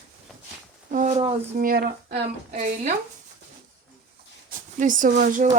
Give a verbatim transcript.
Розмір М Л. Флісова жилетка.